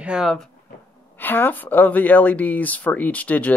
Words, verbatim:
have half of the L E Ds for each digit